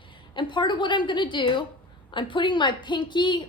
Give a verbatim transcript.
And part of what I'm gonna do, I'm putting my pinky